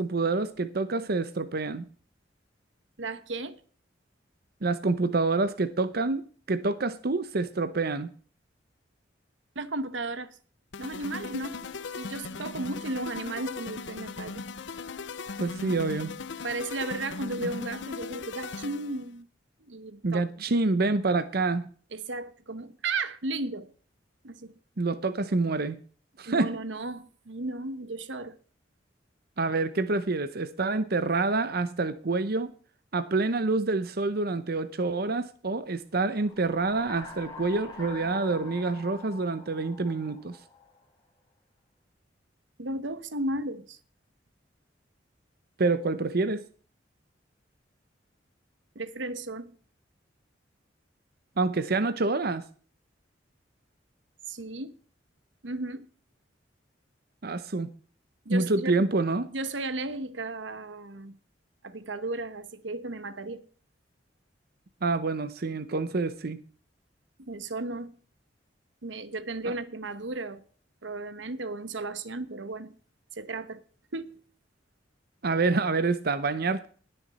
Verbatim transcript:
computadoras que tocas se estropean. ¿Las qué? Las computadoras que tocan, que tocas tú se estropean. Las computadoras. Los animales no. Y yo toco mucho en los animales que me dicen en la calle. Pues sí, obvio. Parece la verdad cuando veo un gato, yo digo gachín. Y gachín, ven para acá. Exacto, como ¡ah! Lindo. Así. Lo tocas y muere. No, no, no. Ay, no, yo lloro. A ver, ¿qué prefieres? ¿Estar enterrada hasta el cuello a plena luz del sol durante ocho horas o estar enterrada hasta el cuello rodeada de hormigas rojas durante veinte minutos? Los dos son malos. ¿Pero cuál prefieres? Prefiero el sol. Aunque sean ocho horas. Sí. Uh-huh. Ah, su. Yo Mucho soy, tiempo, ¿no? Yo soy alérgica a, a picaduras, así que esto me mataría. Ah, bueno, sí, entonces sí. Eso no. Me, yo tendría ah. una quemadura, probablemente, o insolación, pero bueno, se trata. A ver, a ver esta. Bañar,